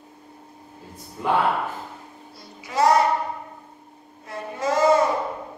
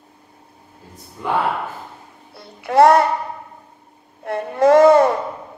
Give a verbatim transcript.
It's black. It's black. The moon.